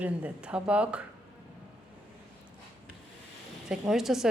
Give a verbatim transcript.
Tabak. Teknoloji tasarım